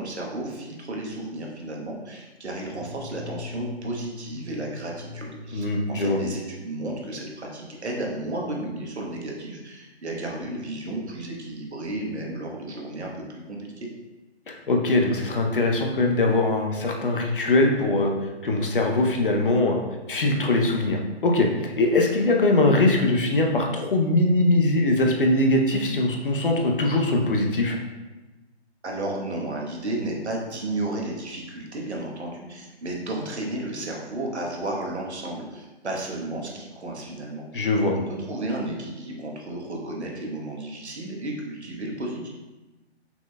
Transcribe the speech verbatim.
Le cerveau filtre les souvenirs finalement, car il renforce l'attention positive et la gratitude. Mmh, En je fait, vois. des études montrent que cette pratique aide à moins ruminer sur le négatif et à garder une vision plus équilibrée, même lors de journées un peu plus compliquées. OK, donc ce serait intéressant quand même d'avoir un certain rituel pour, heu, que mon cerveau finalement, heu, filtre les souvenirs. OK, et est-ce qu'il y a quand même un risque de finir par trop minimiser les aspects négatifs si on se concentre toujours sur le positif? Alors non, hein, l'idée n'est pas d'ignorer les difficultés, bien entendu, mais d'entraîner le cerveau à voir l'ensemble, pas seulement ce qui coince finalement. Je On vois. peut trouver un équilibre entre reconnaître les moments difficiles et cultiver le positif.